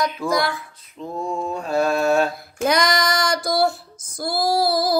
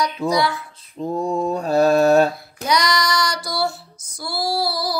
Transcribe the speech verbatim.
تحصوها لا تحصوها